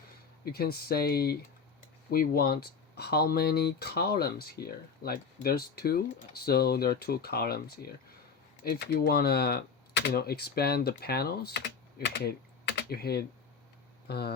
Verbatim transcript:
you can say we want how many columns here. Like there's two, so there are two columns here. If you wanna, you know, expand the panels, you hit you hit uh,